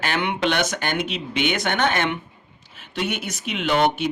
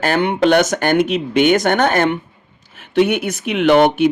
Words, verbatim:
m plus n की base है ना m, तो ये इसकी लॉग की